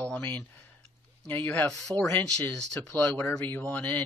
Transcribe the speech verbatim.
I mean, you know, you have four inches to plug whatever you want in.